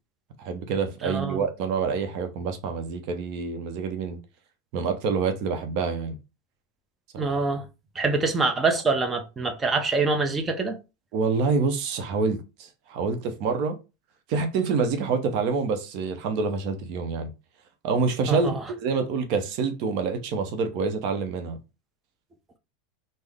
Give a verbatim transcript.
احب كده في اي اه. وقت وانا بعمل اي حاجه اكون بسمع مزيكا. دي المزيكا دي من من اكتر الهوايات اللي بحبها يعني صراحه. اه، تحب تسمع بس ولا ما ما بتلعبش اي نوع مزيكا كده؟ والله بص، حاولت حاولت في مره في حاجتين في المزيكا حاولت اتعلمهم، بس الحمد لله فشلت فيهم يعني. او مش فشلت، اه. زي ما تقول كسلت وما لقيتش مصادر كويسه اتعلم منها.